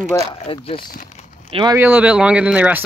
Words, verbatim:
but it just, it might be a little bit longer than the rest